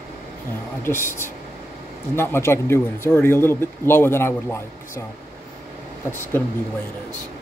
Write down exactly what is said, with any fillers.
Uh, I just, there's not much I can do with it. It's already a little bit lower than I would like, so that's going to be the way it is.